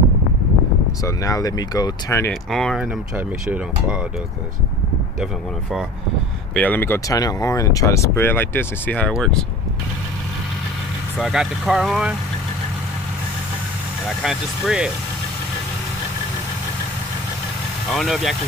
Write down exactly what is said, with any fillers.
So now let me go turn it on. I'm trying to make sure it don't fall though, because definitely want to fall. But yeah, let me go turn it on and try to spray it like this and see how it works. So I got the car on, and I kind of just spray it. I don't know if y'all can